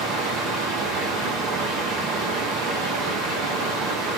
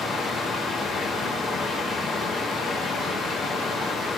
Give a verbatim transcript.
(no speech)